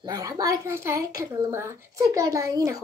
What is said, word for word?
Merhaba arkadaşlar, kanalıma tekrardan yine